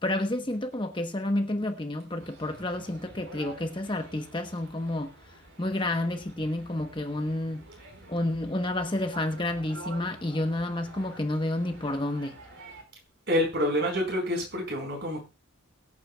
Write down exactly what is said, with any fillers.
pero a veces siento como que es solamente mi opinión, porque por otro lado siento que te digo que estas artistas son como muy grandes y tienen como que un, un- una base de fans grandísima y yo nada más como que no veo ni por dónde. El problema yo creo que es porque uno como